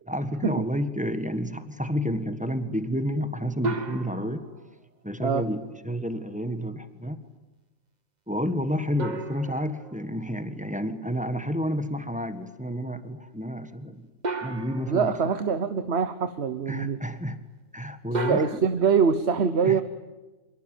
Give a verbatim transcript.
على فكرة والله ك يعني صاح صاحبي كان كان فعلًا بيجبرني واحنا مثلًا بنتكلم بالعربية، آه. فيشغّل يشغّل الأغاني اللي هو بيحبها، وأقول له والله حلوة بس أنا مش عارف يعني يعني يعني أنا أنا حلوة وأنا باسمعها معاك، بس أنا إن أنا أروح إن أنا أشغّل أعمل مود مثلًا لأ، عشان فهاخد هاخدك معايا حفلة اليومين دول. الص الصيف جاي والساحل جاية